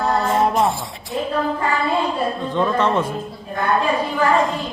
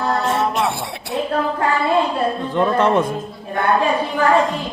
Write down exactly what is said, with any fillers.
जोरात आवाज राजा शिवाजी